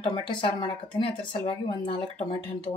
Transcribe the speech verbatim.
Tomato ಸಾರು ಮಾಡಕತ್ತೀನಿ. ಅದರ ಸಲುವಾಗಿ ಒಂದು ನಾಲ್ಕು ಟೊಮೆಟೊ ಹಣ್ಣು